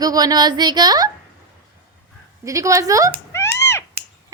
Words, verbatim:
को बनवासेगा दीदी को वासो